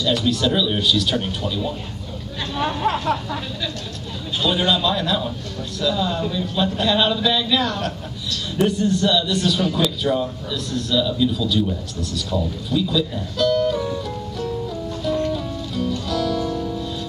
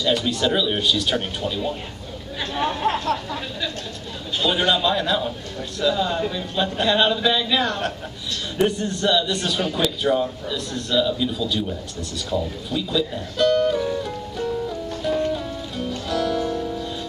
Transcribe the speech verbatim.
As we said earlier, she's turning twenty-one. Boy, they're not buying that one. Uh, uh, we've let the cat out of the bag now. This is uh, this is from Quick Draw. This is uh, a beautiful duet. This is called "If We Quit Now."